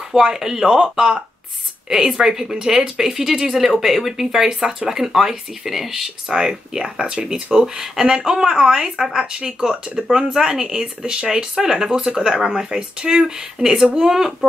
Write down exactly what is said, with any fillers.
quite a lot, but it is very pigmented. But if you did use a little bit, it would be very subtle, like an icy finish. So yeah, that's really beautiful. And then on my eyes, I've actually got the bronzer, and it is the shade Solo, and I've also got that around my face too, and it is a warm